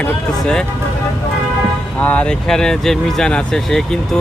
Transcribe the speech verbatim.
করতেছে। আর এখানে যে মিজান আছে সে কিন্তু